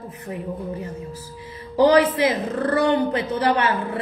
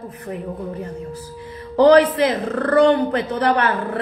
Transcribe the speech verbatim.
fuego, gloria a Dios. Hoy se rompe toda barrera.